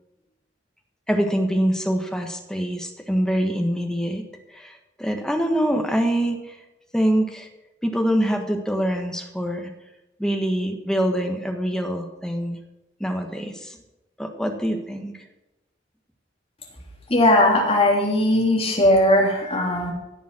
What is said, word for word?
everything being so fast paced and very immediate that I don't know, I think people don't have the tolerance for really building a real thing nowadays. But what do you think? Yeah, I share. Um,